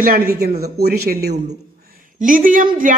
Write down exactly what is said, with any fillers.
ാണിരിക്കുന്നത് ഒരു ഷെല്ലേ ഉള്ളൂ. ലിഥിയം